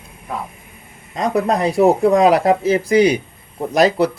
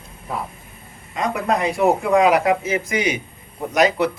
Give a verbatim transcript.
ครับอ้าวเพิ่นมาให้โชคคือว่าล่ะครับ เอฟ ซี กดไลค์กด